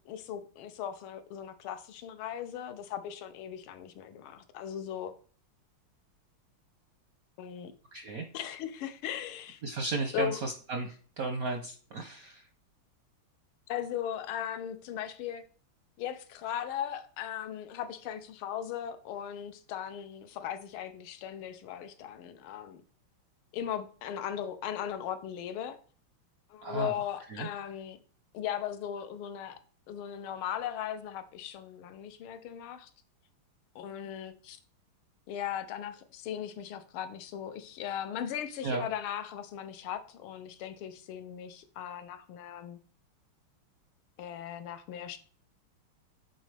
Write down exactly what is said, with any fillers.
nicht so nicht so auf so 'ner so 'ner klassischen Reise. Das habe ich schon ewig lang nicht mehr gemacht. Also so hm. Okay. Ich verstehe nicht ganz, So was du dann damit meinst. Also, ähm, zum Beispiel jetzt grade, ähm, habe ich kein Zuhause und dann verreise ich eigentlich ständig, weil ich dann, ähm, immer an andere an anderen Orten lebe. Ah, Aber, okay. ähm, ja, aber so so 'ne so 'ne normale Reise habe ich schon lang nicht mehr gemacht. Und ja, danach sehne ich mich auch grad nicht so. Ich äh, man sehnt sich immer Ja. danach, was man nicht hat. Und ich denke, ich sehne mich, äh, nach 'nem äh, nach mehr St